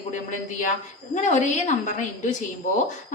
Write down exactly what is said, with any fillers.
കൂടി നമ്മൾ എന്ത് ചെയ്യുക, ഇങ്ങനെ ഒരേ നമ്പറിനെ ഇൻറ്റു ചെയ്യുമ്പോൾ